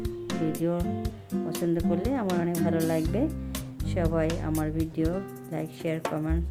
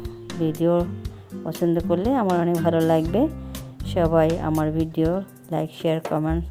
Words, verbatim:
Video পছন্দ করলে আমার অনেক ভালো লাগবে। সবাই আমার ভিডিও লাইক শেয়ার কমেন্ট